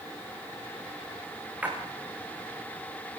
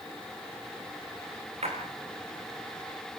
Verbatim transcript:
(no speech)